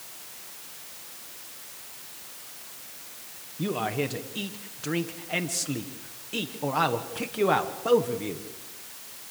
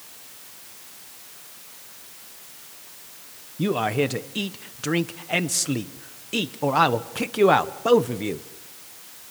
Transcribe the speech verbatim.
You are here to eat, drink, and sleep. Eat, or I will kick you out, both of you.